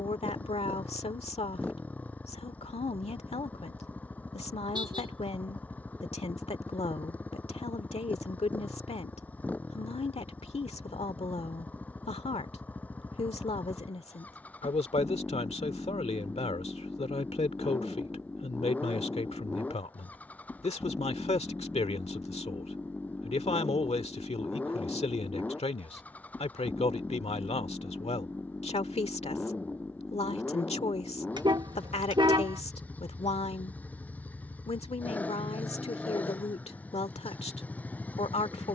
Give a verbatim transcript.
O'er that brow so soft, so calm yet eloquent, the smiles that win, the tints that glow, but tell of days and goodness spent, a mind at peace with all below, a heart whose love is innocent. I was by this time so thoroughly embarrassed that I pled cold feet and made my escape from the apartment. This was my first experience of the sort, and if I am always to feel equally silly and extraneous, I pray God it be my last as well. Shall feast us, light and choice, of Attic taste, with wine, whence we may rise to hear the lute well touched, or artful